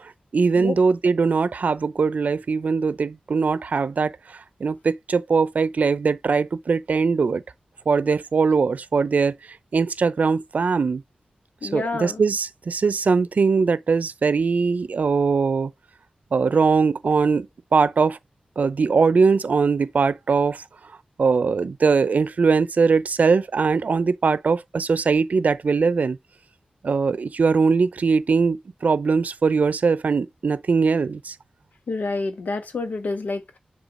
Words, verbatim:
even though they do not have a good life, even though they do not have that, you know, picture perfect life, they try to pretend to it for their followers, for their Instagram fam. So this Yeah. is this is something that is very uh, uh, wrong on part of uh, the audience, on the part of uh, the influencer itself, and on the part of a society that we live in. Uh, you are only creating problems for yourself and nothing else. Right, that's what it is like.